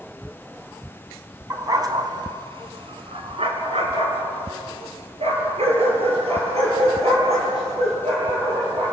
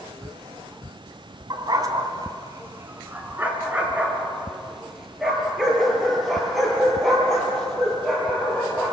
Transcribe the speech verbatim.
(no speech)